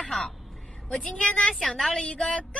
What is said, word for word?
好，我今天呢想到了一个更